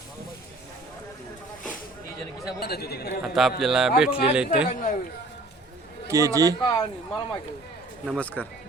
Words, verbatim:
आता आपल्याला भेटलेले इथे के जी. नमस्कार.